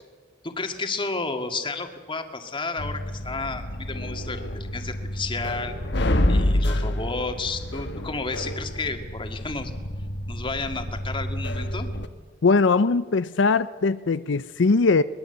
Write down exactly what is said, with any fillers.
¿Tú crees que eso sea lo que pueda pasar ahora que está muy de moda esto de la inteligencia artificial y los robots? ¿Tú, tú cómo ves? ¿Sí crees que por allá nos, nos vayan a atacar algún momento? Bueno, vamos a empezar desde que sí. eh,